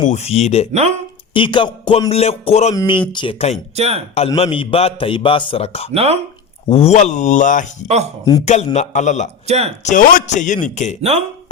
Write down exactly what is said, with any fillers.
m'o f'i ye dɛ i ka kɔmlɛ kɔrɔ min cɛ ka ɲi alimami i b'a ta i b'a saraka wallahi nkali na ala la cɛ o cɛ ye nin kɛ